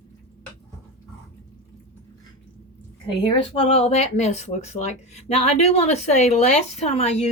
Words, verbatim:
Okay, here's what all that mess looks like. Now, I do want to say last time I used